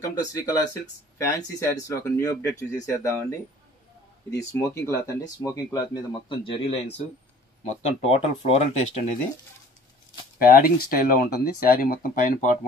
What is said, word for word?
Welcome to Srikala silks fancy saris లో ఒక new update చూసేసేద్దామండి. ఇది స్మోకింగ్ క్లాత్ అండి. స్మోకింగ్ క్లాత్ మీద మొత్తం జరీ లైన్స్, మొత్తం టోటల్ ఫ్లోరల్ టేస్ట్ అండి. ఇది ప్యాడింగ్ స్టైల్లో ఉంటుంది. శారీ మొత్తం పైన పార్ట్